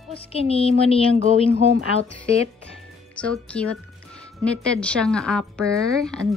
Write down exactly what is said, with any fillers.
Tapos kini mo niyang going home outfit. So cute. Knitted siya nga upper and